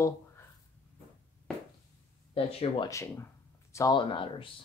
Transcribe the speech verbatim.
that you're watching. It's all that matters.